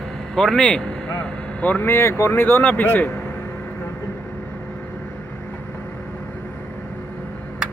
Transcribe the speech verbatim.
कोरनी कोरनी है, कोरनी दो ना पीछे।